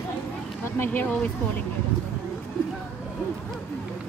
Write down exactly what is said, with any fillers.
But my hair always falling here.